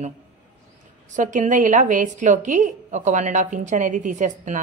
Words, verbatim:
So కింద ఇలా waste లోకి ఒక వన్ అండ్ హాఫ్ ఇంచ్ అనేది తీసేస్తున్నాను.